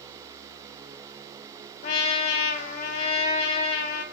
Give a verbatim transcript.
(no speech)